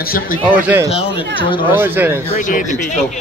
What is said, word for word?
And simply park in town and enjoy the rest of the evening. Great day to be.